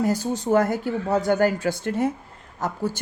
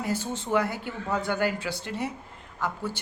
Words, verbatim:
महसूस हुआ है कि वो बहुत ज़्यादा इंटरेस्टेड हैं, आपको